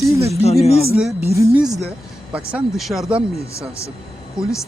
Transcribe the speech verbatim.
Birimizle, birimizle, bak sen dışarıdan bir insansın. Polis